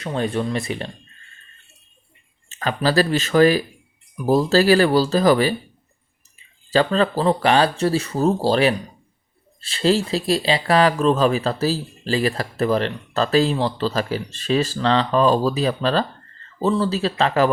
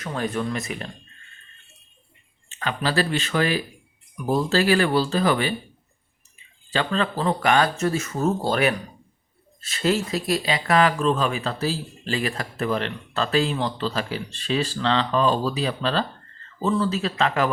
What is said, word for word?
সময় জন্মেছিলেন। আপনাদের বিষয়ে বলতে গেলে বলতে হবে যে আপনারা কোনো কাজ যদি শুরু করেন সেই থেকে একাগ্রভাবে তাতেই লেগে থাকতে পারেন, তাতেই মত্ত থাকেন, শেষ না হওয়া অবধি আপনারা অন্যদিকে তাকাবার